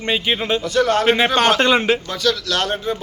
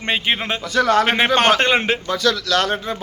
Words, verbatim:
മേക്കിയിട്ടുണ്ട്, പിന്നെ പാട്ടുകളുണ്ട്. പക്ഷെ ലാലേട്ടന്റെ